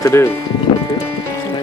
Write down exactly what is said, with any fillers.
to do.